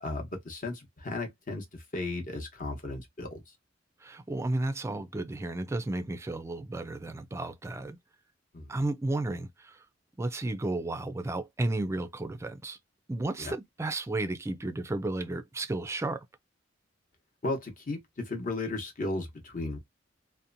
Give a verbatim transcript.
uh, but the sense of panic tends to fade as confidence builds. Well, I mean, that's all good to hear, and it does make me feel a little better then about that. Mm. I'm wondering, let's say you go a while without any real code events. What's Yeah. the best way to keep your defibrillator skills sharp? Well, to keep defibrillator skills between